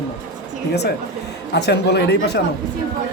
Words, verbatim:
ঠিক আছে আচ্ছা আমি বলো এটাই পাশে আনো